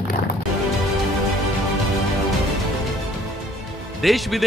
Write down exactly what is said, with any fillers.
देश विदेश